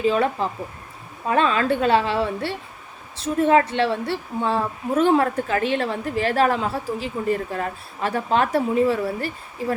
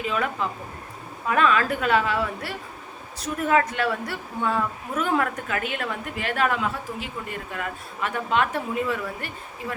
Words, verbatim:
வீடியோவில் பார்ப்போம். பல ஆண்டுகளாக வந்து சுடுகாட்டில் வந்து ம முருங்கை மரத்துக்கு அடியில் வந்து வேதாளமாக தொங்கி கொண்டிருக்கிறார். அதை பார்த்த முனிவர் வந்து இவர்